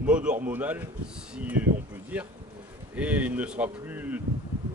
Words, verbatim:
Mode hormonal, si on peut dire, et il ne sera plus